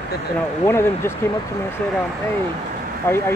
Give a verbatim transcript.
You know, one of them just came up to me and said, um, hey, are, are